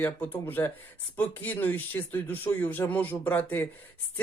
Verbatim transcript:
Я потім вже спокійною, з чистою душою вже можу брати